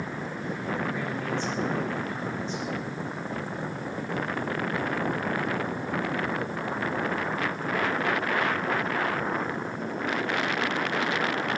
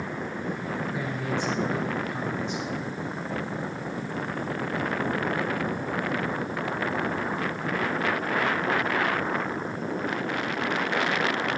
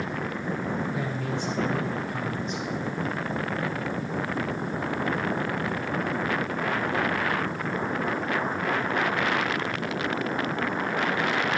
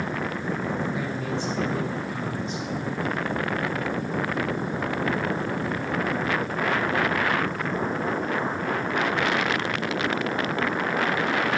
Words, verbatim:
and its parts.